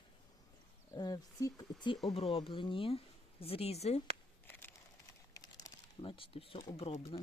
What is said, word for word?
Всі ці оброблені зрізи, бачите, все оброблене.